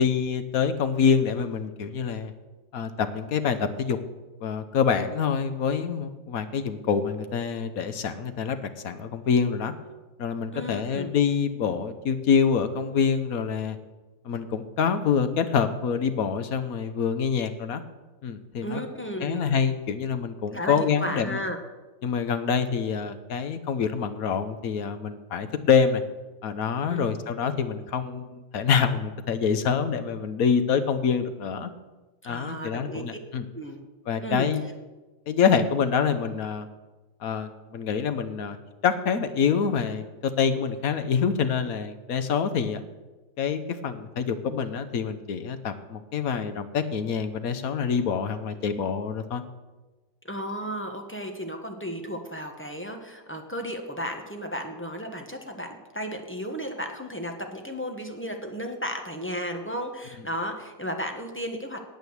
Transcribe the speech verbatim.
Đi tới công viên để mà mình, kiểu như là, ờ, tập những cái bài tập thể dục, ờ, cơ bản thôi với một vài cái dụng cụ mà người ta để sẵn, người ta lắp đặt sẵn ở công viên đồ đó. Rồi là mình có thể Ừm. đi bộ chill chill ở công viên, rồi là, ờ, mình cũng có vừa kết hợp vừa đi bộ xong rồi vừa nghe nhạc đồ đó. Ừm, thì nó cũng khá là Ừm. hay, kiểu như là, mình cũng Khá là cố hiệu gắng quả để mà ha. nhưng mà gần đây thì, ờ, cái công việc nó bận rộn thì, ờ, mình phải thức đêm này, ờ, đó, rồi Ừm. sau đó thì mình không thể nào mà mình có thể dậy sớm để mà mình đi tới công viên được nữa. Đó, À, thì đó đồng cũng là ý. ừm, Ừm. và Ừm. cái cái giới hạn của mình đó là mình, ờ, ờ, mình nghĩ là mình, ờ, chất khá là yếu và cơ tay của mình khá là yếu, cho nên là đa số thì, à, cái cái phần thể dục của mình á thì mình chỉ tập một cái vài động tác nhẹ nhàng và đa số là đi bộ hoặc là chạy bộ đồ thôi. Ờ, ô kê, thì nó còn tùy thuộc vào cái, ơ, ờ, cơ địa của bạn khi mà bạn nói là bản chất là bạn tay bạn yếu nên là bạn không thể nào tập những cái môn ví dụ như là tự nâng tạ tại nhà, đúng không? Ừm. Đó, nhưng mà bạn ưu tiên những cái hoạt